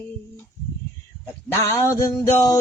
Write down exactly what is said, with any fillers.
But now the door